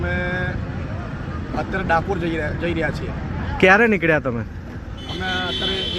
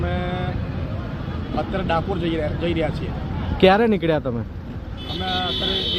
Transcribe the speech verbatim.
અમે અત્યારે ડાકોર જઈ જઈ રહ્યા છીએ. ક્યારે નીકળ્યા તમે? અમે અત્યારે